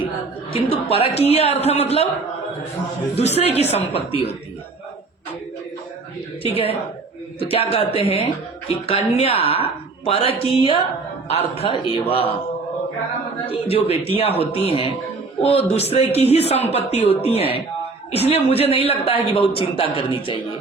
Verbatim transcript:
किंतु परकीय अर्थ मतलब दूसरे की संपत्ति होती है। ठीक है, तो क्या कहते हैं कि कन्या परकीय अर्थ एवं, कि जो बेटियां होती हैं वो दूसरे की ही संपत्ति होती हैं, इसलिए मुझे नहीं लगता है कि बहुत चिंता करनी चाहिए।